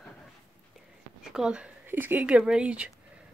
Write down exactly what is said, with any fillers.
He's got, he's getting a rage.